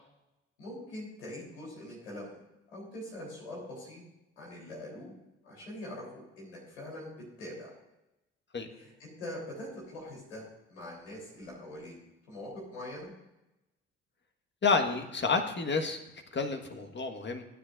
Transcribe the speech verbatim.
ممكن تعيد جزء من كلامهم أو تسأل سؤال بسيط عن اللي قالوه عشان يعرفوا إنك فعلا بتتابع. طيب. أنت بدأت تلاحظ ده مع الناس اللي حواليك في مواقف معينة؟ يعني ساعات في ناس بتتكلم في موضوع مهم